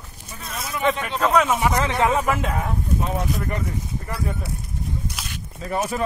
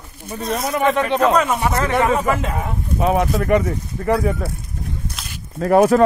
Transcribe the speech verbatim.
నువ్వేమన్నా మాట్లాడుకో నా మాట రికార్డ్ చేయి రికార్డ్ చేయట్లే నీకు అవసరం